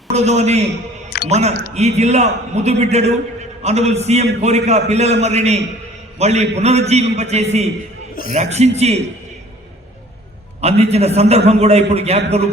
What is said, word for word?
అని మన ఈ జిల్లా ముద్దుబిడ్డడు ఆనరబుల్ సీఎం కోరిక పిల్లల మర్రిని మళ్ళీ పునరుజ్జీవింపచేసి రక్షించి అందించిన సందర్భం కూడా ఇప్పుడు జ్ఞాపకం